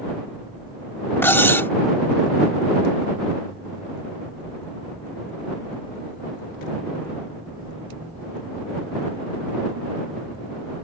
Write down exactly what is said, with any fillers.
(no speech)